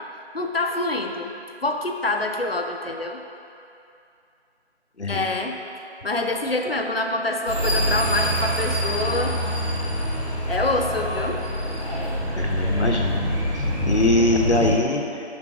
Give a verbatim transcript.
Não tá fluindo. Vou quitar daqui logo, entendeu? É. é. Mas é desse jeito mesmo. Quando acontece uma coisa traumática pra pessoa, é osso, viu? É, imagina. E daí...